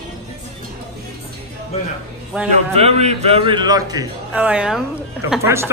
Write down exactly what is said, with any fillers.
Bueno. Bueno, You're very, very lucky. Oh, I am? The first